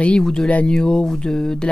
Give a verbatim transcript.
ou de l'agneau ou de, de la